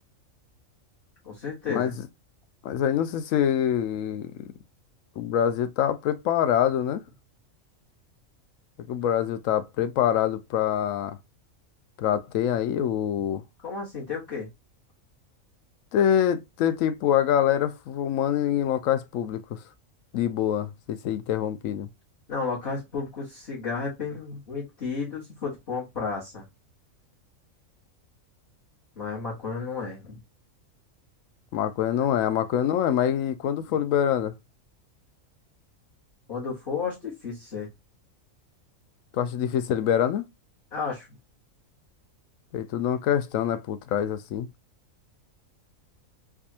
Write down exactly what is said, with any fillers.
Com certeza. Mas, mas aí não sei se o Brasil tá preparado, né? Será que o Brasil tá preparado para para ter aí o Como assim? Tem o quê? ter, ter tipo a galera fumando em locais públicos de boa, sem ser interrompido. Não, locais públicos de cigarro é permitido se for tipo uma praça. Mas maconha não é. Maconha não é, a maconha não é, mas e quando for liberada? Quando for, acho difícil ser. Tu acha difícil ser liberada? Acho. Tem tudo uma questão, né, por trás assim.